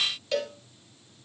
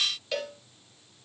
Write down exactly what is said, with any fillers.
(no speech)